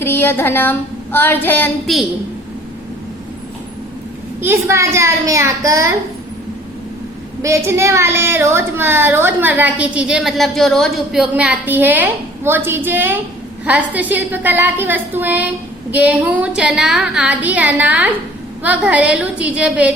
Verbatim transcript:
प्रियधनम और जयंती इस बाजार में आकर बेचने वाले रोज रोजमर्रा की चीजें मतलब जो रोज उपयोग में आती है वो चीजें हस्तशिल्प कला की वस्तुएं, गेहूं, चना आदि अनाज व घरेलू चीजें बेच